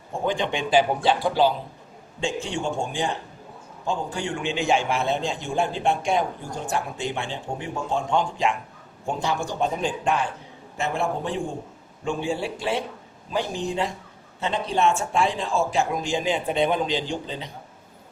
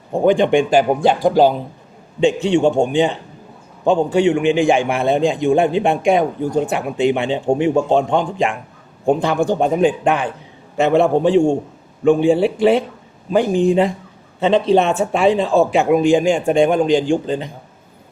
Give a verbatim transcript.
ผมก็จะเป็นแต่ผมอยากทดลองเด็กที่อยู่กับผมเนี่ยเพราะผมเคยอยู่โรงเรียนใหญ่มาแล้วเนี่ยอยู่ราชวินิตบางแก้วอยู่สุรศักดิ์มนตรีมาเนี่ยผมมีอุปกรณ์พร้อมทุกอย่างผมทำประสบความสำเร็จได้แต่เวลาผมมาอยู่โรงเรียนเล็กๆไม่มีนะถ้านักกีฬาสไตล์นะออกจากโรงเรียนเนี่ยแสดงว่าโรงเรียนยุบเลยนะ